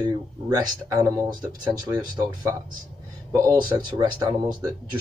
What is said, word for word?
to rest animals that potentially have stored fats, but also to rest animals that just